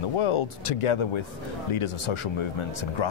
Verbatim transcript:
the world, together with leaders of social movements and grassroots